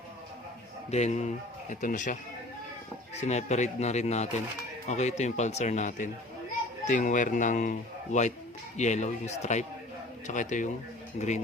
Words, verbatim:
Then, ito na siya. Sineparate na rin natin. Okay, ito yung pulsar natin. Ito yung wire ng white, yellow, yung stripe. Tsaka ito yung green.